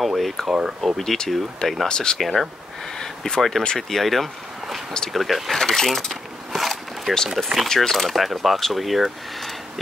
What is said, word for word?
Waycar O B D two diagnostic scanner. Before I demonstrate the item, let's take a look at the packaging. Here's some of the features on the back of the box over here.